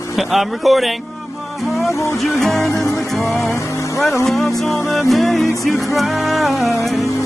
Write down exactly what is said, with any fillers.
I'm recording. Hold your hand in the car. Write a love song that makes you cry.